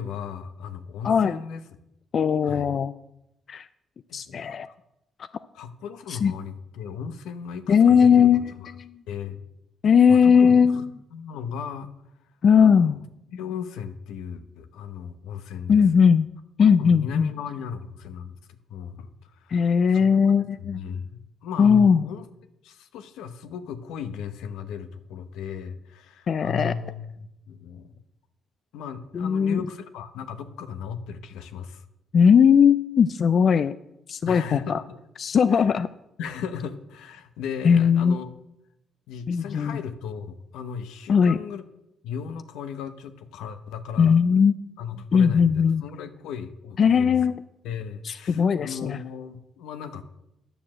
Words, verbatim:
は、あの、温はい。泉です。はい。おー、いいですね。函館山の周りって温泉がいくえつか出てる場所があっー、て、えまあ、特におすすー、めなのが、うあの、ん、土湯温泉っていう、あの、温泉うん、です。うん、うん、この南側にある温泉なんですけども、うん。そこはですえね、まー、あ、あの、うん、温泉質としてはすごく濃い源泉が出るところで、あの、えまー、あ、あの、入浴すれば、なんかどっかが治ってる気がします。うん、うん、すごい、すごい効果。そう。えで、あー、の、実際に入ると、あの、一週はい。間ぐらい、硫黄の香りがちょっと体かうら、ん、あの、うん、うん、取れないみたいな、そのぐらい濃いおうん。お湯に使っえー、て、すごいであすね。の、まあ、なんか、